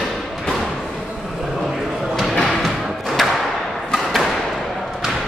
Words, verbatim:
(no speech)